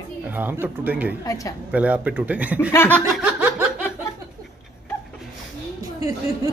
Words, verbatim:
हाँ हम तो टूटेंगे ही। अच्छा पहले आप पे टूटे।